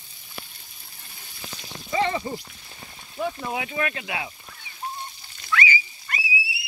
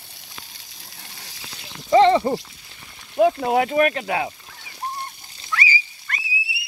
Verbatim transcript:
Oh! Look, no, it's working now.